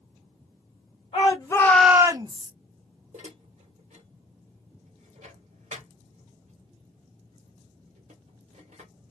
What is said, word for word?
Advance!